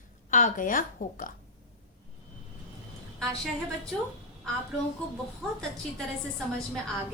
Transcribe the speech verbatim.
आ गया होगा। आशा है बच्चों आप लोगों को बहुत अच्छी तरह से समझ में आ गया।